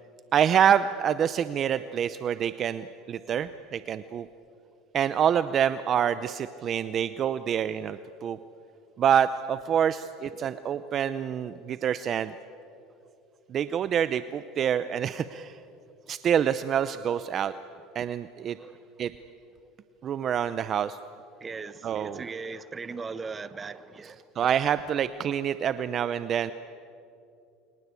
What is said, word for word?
I have a designated place where they can litter, they can poop, and all of them are disciplined. They go there, you know, to poop. But of course, it's an open litter sand. They go there, they poop there, and still the smells goes out, and then it it room around the house. Yes, it's So uh, spreading all the bad. Yeah. so I have to like clean it every now and then.